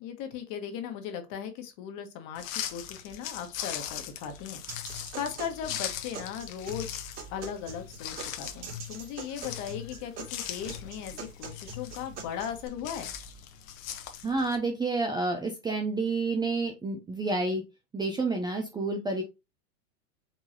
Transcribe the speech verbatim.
ये तो ठीक है। देखिए ना, मुझे लगता है कि स्कूल और समाज की कोशिशें ना अक्सर असर दिखाती हैं, खासकर जब बच्चे ना रोज अलग-अलग सोच दिखाते हैं। तो मुझे ये बताइए कि क्या किसी देश में ऐसी कोशिशों का बड़ा असर हुआ है? हाँ, देखिए अ, स्कैंडिनेवियाई देशों में ना स्कूल परि